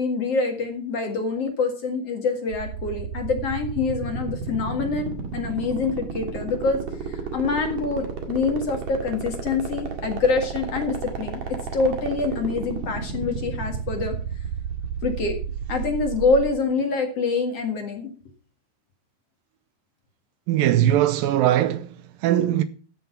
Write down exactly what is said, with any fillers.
been rewritten by the only person is just Virat Kohli. At the time, he is one of the phenomenal and amazing cricketer because a man who names after consistency, aggression and discipline. It's totally an amazing passion which he has for the cricket. I think his goal is only like playing and winning. Yes, you are so right. And